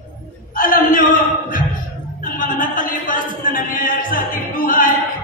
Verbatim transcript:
Alam niyo, ang mga nakalipas na nangyayari sa ating buhay,